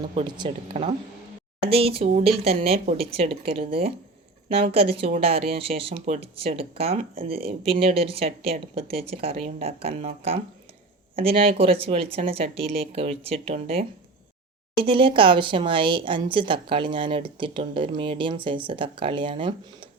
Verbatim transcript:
ഒന്ന് പൊടിച്ചെടുക്കണം. അത് ഈ ചൂടിൽ തന്നെ പൊടിച്ചെടുക്കരുത്, നമുക്കത് ചൂടാറിയതിന് ശേഷം പൊടിച്ചെടുക്കാം. പിന്നീട് ഒരു ചട്ടി അടുപ്പത്ത് വെച്ച് കറി ഉണ്ടാക്കാൻ നോക്കാം. അതിനായി കുറച്ച് വെളിച്ചെണ്ണ ചട്ടിയിലേക്ക് ഒഴിച്ചിട്ടുണ്ട്. ഇതിലേക്ക് ആവശ്യമായി അഞ്ച് തക്കാളി ഞാൻ എടുത്തിട്ടുണ്ട്. ഒരു മീഡിയം സൈസ് തക്കാളിയാണ്.